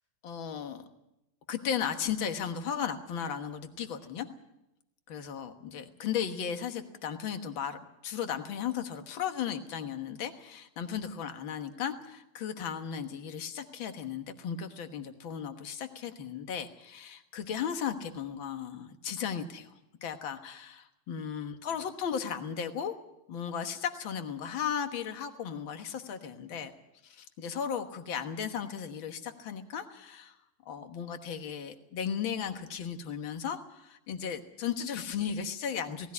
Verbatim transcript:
어 그때는 '아 진짜 이 사람도 화가 났구나.'라는 걸 느끼거든요. 그래서 인제 근데 이게 사실 그 남편이 또 말 주로 남편이 항상 저를 풀어주는 입장이었는데 남편도 그걸 안 하니까 그다음 날 인제 일을 시작해야 되는데 본격적인 이제 본업을 시작해야 되는데 그게 항상 이렇게 뭔가 지장이 돼요. 그러니까 약간 음 서로 소통도 잘 안 되고 뭔가 시작 전에 뭔가 합의를 하고 뭔가를 했었어야 되는데 이제 서로 그게 안 된 상태에서 일을 시작하니까 어 뭔가 되게 냉랭한 그 기운이 돌면서 인제 전체적으로 분위기가 시작이 안 좋죠.